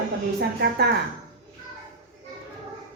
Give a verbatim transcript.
penulisan kata.